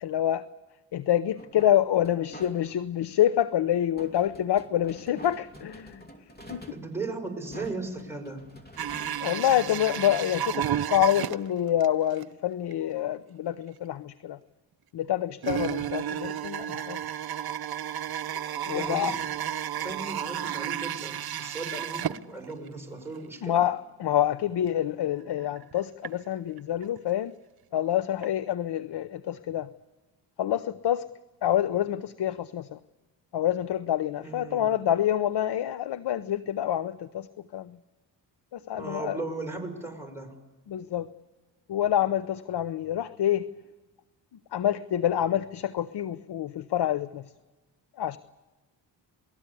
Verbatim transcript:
اللي هو انت جيت كده وانا مش مش مش شايفك ولا ايه، واتعاملت معاك وانا مش شايفك. ده ده ايه العبط ازاي يا اسطى كده؟ والله يا طب يعني كنت بتطلع عليا تقول لي والفني بيقول لك الناس صلح مشكله اللي بتاعتك اشتغل ولا مش عارف ايه. ما ما هو اكيد بي يعني التاسك مثلا بينزل له فاهم، الله يصلح ايه اعمل التاسك ده، خلصت التاسك او لازم التاسك يخلص مثلا او لازم ترد علينا، فطبعا رد عليهم والله ايه قال لك بقى نزلت بقى وعملت التاسك والكلام ده بس عادي. اه والله الهبل بتاعهم ده بالظبط. ولا عملت تاسك ولا عمل نيله، رحت ايه عملت بل عملت شكوى فيه وفي الفرع ذات نفسه عشان